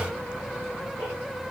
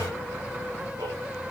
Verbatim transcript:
(no speech)